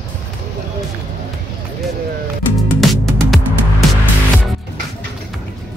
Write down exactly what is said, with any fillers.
(no speech)